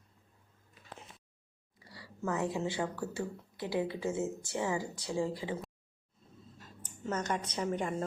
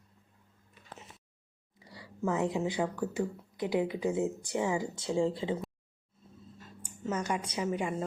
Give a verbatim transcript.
মা এখানে সব কিছু কেটে কেটে দিচ্ছে আর ছেলে ওইখানে মা কাটছে, আমি রান্না